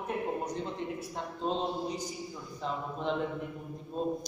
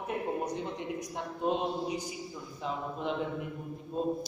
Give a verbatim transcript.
que, como os digo, tiene que estar todo muy sincronizado, no puede haber ningún tipo